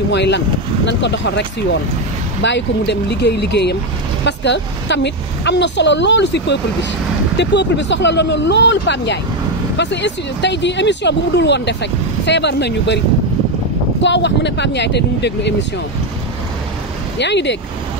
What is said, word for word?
mooy lan nañ ko doxal rek si yoon bàyyi ko mu dem liggéey liggéeyam parce que tamit am na solo loolu si peuple bi te peuple bi soxla la noonu loolu Pape Ndiaye parce que tey jii émission bu mu dul woon def rek feebar na ñu bëri koo wax mu ne Pape Ndiaye te duñu déglu émission yaa ngi dégg